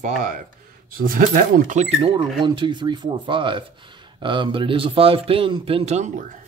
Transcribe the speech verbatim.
five. So that, that one clicked in order, one, two, three, four, five. Um, but it is a five pin, pin tumbler.